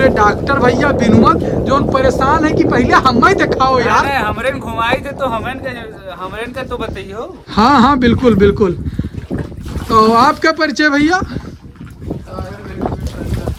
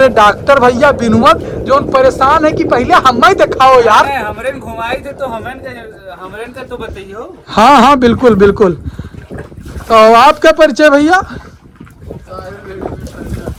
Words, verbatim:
Doctor भैया बिनुआ जो परेशान है कि पहले हमें दिखाओ यार। हमरे घुमाई थे तो हमें हमरे का तो बताइयो। हाँ हाँ बिल्कुल बिल्कुल। तो आपका परिचय भैया?